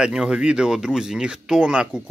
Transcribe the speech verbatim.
Нього відео, друзі, ніхто на куку